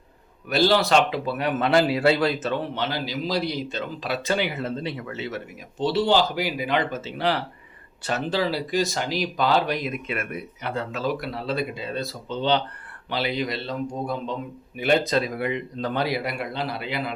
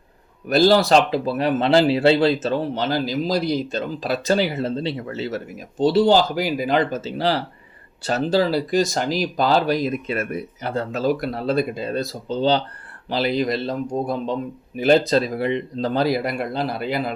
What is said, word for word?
வெல்லம் சாப்பிட்டு போங்க. மன நிறைவை தரும், மன நிம்மதியை தரும், பிரச்சனைகள்லேருந்து நீங்கள் வெளியே வருவீங்க. பொதுவாகவே இன்றைய நாள் பார்த்திங்கன்னா சந்திரனுக்கு சனி பார்வை இருக்கிறது. அது அந்தளவுக்கு நல்லது கிடையாது. ஸோ பொதுவாக மழை, வெள்ளம், பூகம்பம், நிலச்சரிவுகள் இந்த மாதிரி இடங்கள்லாம் நிறையா